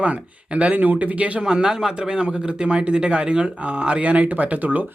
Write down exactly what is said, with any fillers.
കുറവാണ്. എന്തായാലും നോട്ടിഫിക്കേഷൻ വന്നാൽ മാത്രമേ നമുക്ക് കൃത്യമായിട്ട് ഇതിൻ്റെ കാര്യങ്ങൾ അറിയാനായിട്ട് പറ്റത്തുള്ളൂ.